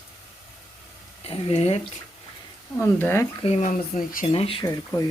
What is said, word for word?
Evet. Onu da kıymamızın içine şöyle koyuyoruz.